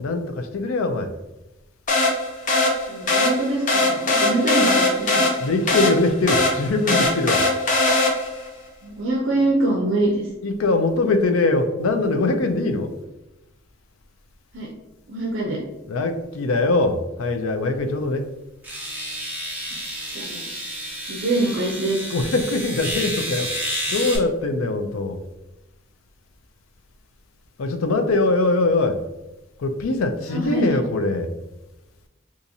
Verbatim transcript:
なんとかしてくれよお前。本当ですか？できてるよ、できてる、十分できてるわ。ごひゃくえん以下は無理です。以下は求めてねえよ。なんならごひゃくえんでいいの？はい、ごひゃくえんで。ラッキーだよ。はい、じゃあごひゃくえんちょうどね。じゃあにじゅうえんの返しです。ごひゃくえんじゃねえのかよ。どうなってんだよ、ほんと。あ、ちょっと待ってよ、おいおいおいおい。これピザちげえよ、これ。